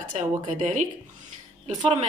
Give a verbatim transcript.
حتى هو كذلك. الفرمه